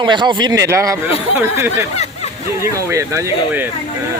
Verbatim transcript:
ต้องไปเข้าฟิตเนสแล้วครับยิ่งเอาเวทนะยิ่งเอาเวท